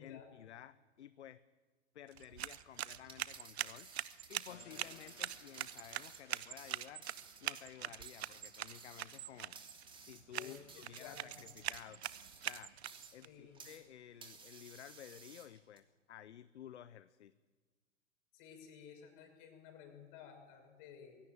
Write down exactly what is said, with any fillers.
realidad y pues perderías completamente control. Y posiblemente quien sabemos que te puede ayudar no te ayudaría, porque técnicamente es como si tú hubieras sacrificado. O sea, existe el, el libre albedrío y pues ahí tú lo ejerciste. Sí, sí, esa es que es una pregunta bastante